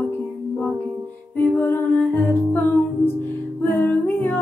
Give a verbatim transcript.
Walking, walking, we put on our headphones. Where are we?